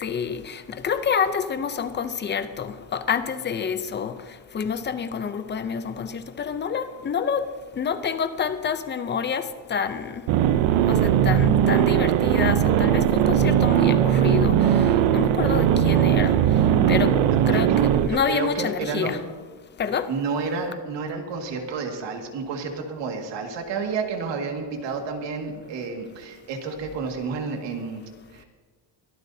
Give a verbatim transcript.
Sí, creo que antes fuimos a un concierto. o Antes de eso, fuimos también con un grupo de amigos a un concierto, pero no lo, no lo, no tengo tantas memorias tan, o sea, tan, tan divertidas. O tal vez fue un concierto muy aburrido. No me acuerdo de quién era, pero creo que no Yo había creo mucha que era energía. lo, ¿Perdón? no era, no era un concierto de salsa, un concierto como de salsa que había, que nos habían invitado también eh, estos que conocimos en, en